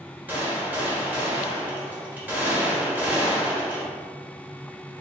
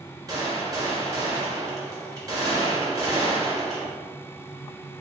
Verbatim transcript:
(no speech)